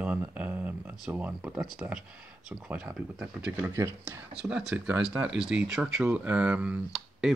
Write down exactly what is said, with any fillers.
on um, and so on, but that's that. So I'm quite happy with that particular kit. So that's it, guys. That is the Churchill um,